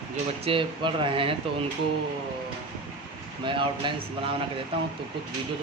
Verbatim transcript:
जो बच्चे पढ़ रहे हैं तो उनको मैं आउटलाइंस बना बना के देता हूँ, तो कुछ वीडियो